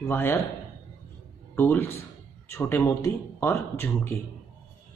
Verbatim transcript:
Wire, tools, छोटे मोती और झुमकी।